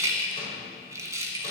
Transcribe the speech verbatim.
(no speech)